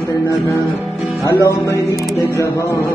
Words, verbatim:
حالا میدید زبان